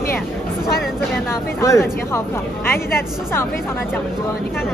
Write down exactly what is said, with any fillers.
面四川人这边呢非常热情好客，而且在吃上非常的讲究。你看看。